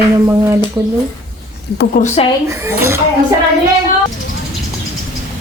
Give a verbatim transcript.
ng mga lukod, no? Kukursay. Masarap nila, no?